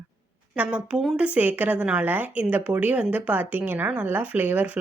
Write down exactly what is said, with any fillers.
நம்ம பூண்டு சேர்க்கறதுனால இந்த பொடி வந்து பார்த்திங்கன்னா நல்லா ஃப்ளேவர்ஃபுல்